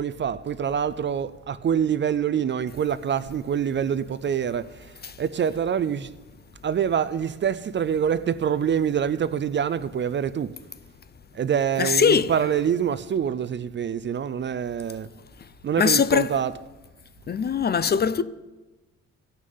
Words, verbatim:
fa, poi tra l'altro a quel livello lì, no? in quella classe, in quel livello di potere, eccetera, aveva gli stessi, tra virgolette, problemi della vita quotidiana che puoi avere tu. Ed è sì. un parallelismo assurdo se ci pensi, no? Non è, non è ma così sopra... scontato. No, ma soprattutto